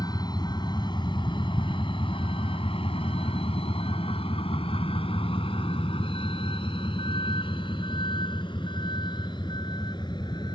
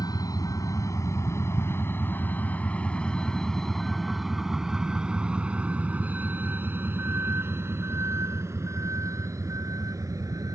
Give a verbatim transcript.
(no speech)